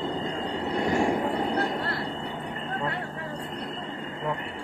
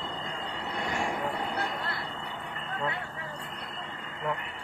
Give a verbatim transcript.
No.